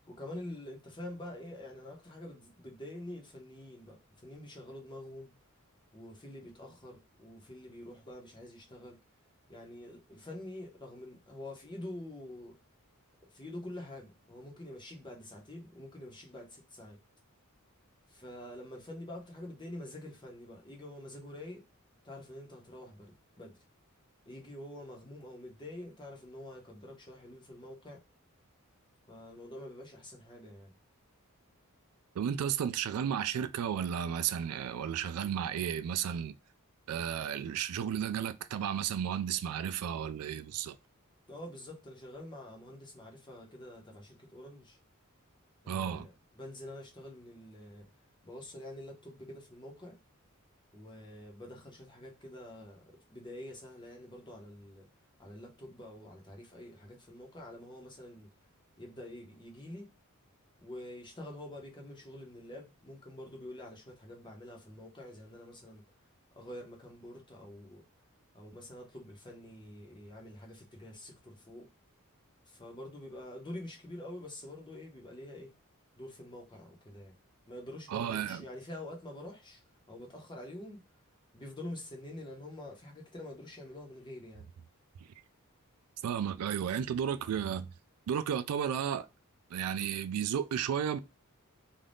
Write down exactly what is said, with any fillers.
وكمان ال... انت فاهم بقى ايه يعني، انا اكتر حاجه بت- بتضايقني الفنيين بقى، الفنيين بيشغلوا دماغهم، وفي اللي بيتاخر، وفي اللي بيروح بقى مش عايز يشتغل. يعني الفني رغم ان هو في ايده، في ايده كل حاجه، هو ممكن يمشيك بعد ساعتين وممكن يمشيك بعد ست ساعات. فلما الفني بقى، اكتر حاجه بتضايقني مزاج الفني بقى، يجي هو مزاجه رايق تعرف ان انت هتروح بدري بدري، يجي وهو مغموم او متضايق تعرف ان هو هيقدرك شويه حلوين في الموقع. فالموضوع ما بيبقاش احسن حاجه يعني. طب انت اصلا انت شغال مع شركة ولا مثلا ولا شغال مع ايه مثلا؟ آه الشغل ده جالك تبع مثلا مهندس معرفة ولا ايه بالظبط؟ اه بالظبط، انا شغال مع مهندس معرفه كده تبع شركه اورنج. اه. آه بنزل انا اشتغل من ال بوصل يعني اللابتوب كده في الموقع، وبدخل شويه حاجات كده بدائيه سهله يعني برضو على ال على اللابتوب او على تعريف اي حاجات في الموقع، على ما هو مثلا يبدا يجي لي ويشتغل هو بقى بيكمل شغل من اللاب. ممكن برضو بيقول لي على شويه حاجات بعملها في الموقع، زي ان انا مثلا اغير مكان بورت، او او مثلا اطلب من الفني يعمل حاجه في اتجاه السيكتور فوق. فبرضو بيبقى دوري مش كبير قوي، بس برضو ايه بيبقى ليها ايه دور في الموقع او كده يعني. ما يقدروش ما يقدروش اه يعني، في اوقات ما بروحش او بتاخر عليهم، بيفضلوا مستنيني لان هم في حاجات كتير ما يقدروش يعملوها من غيري يعني. فاهمك. ايوه يعني انت دورك دورك يعتبر اه يعني بيزق شوية